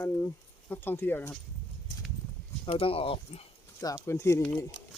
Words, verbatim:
นักท่องเที่ยวนะครับเราต้องออกจากพื้นที่นี้